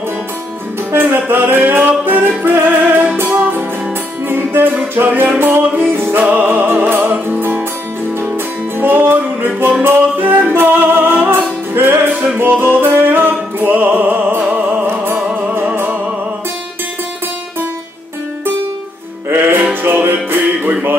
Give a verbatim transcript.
en la tarea perpetua de luchar y armonizar por uno y por los demás, que es el modo de actuar. Hecha de trigo y maíz,